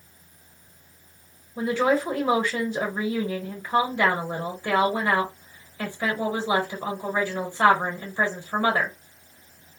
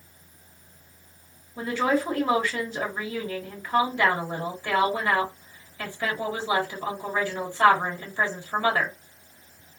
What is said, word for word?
When the joyful emotions of reunion had calmed down a little, they all went out and spent what was left of Uncle Reginald's sovereign and presents for Mother.